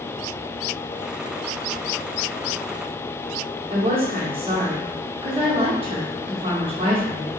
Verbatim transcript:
I was kind of sorry, 'cause I liked her, the farmer's wife, I mean.